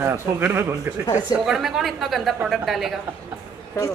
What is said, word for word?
फोकट में कौन करे? फोकट में कौन इतना गंदा प्रोडक्ट डालेगा?